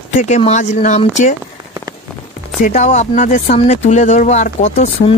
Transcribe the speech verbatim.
থেকে মাছ নামছে সেটাও আপনাদের সামনে তুলে ধরবো। আর কত সুন্দর